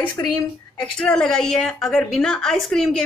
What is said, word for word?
ice cream extra लगाई है, अगर बिना आइसक्रीम के